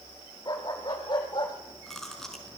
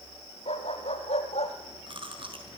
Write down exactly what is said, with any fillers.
(no speech)